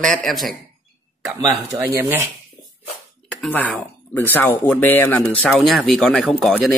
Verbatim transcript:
Net em sẽ cắm vào cho anh em nghe. Cắm vào đường sau, u ét bê em làm đường sau nhá, vì con này không có cho nên